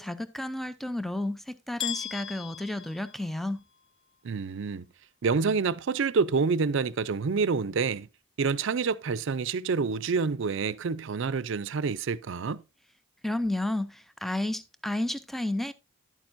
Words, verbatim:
자극한 활동으로 색다른 시각을 얻으려 노력해요. 음, 명상이나 퍼즐도 도움이 된다니까 좀 흥미로운데, 이런 창의적 발상이 실제로 우주 연구에 큰 변화를 준 사례 있을까? 그럼요. 아이, 아인슈타인의